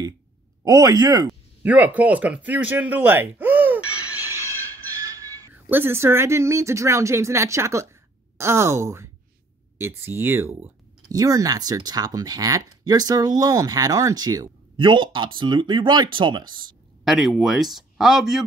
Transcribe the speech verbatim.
Or you! You have caused confusion and delay. Listen, sir, I didn't mean to drown James in that chocolate. Oh, it's you. You're not Sir Topham Hatt. You're Sir Lowham Hatt, aren't you? You're absolutely right, Thomas. Anyways, how have you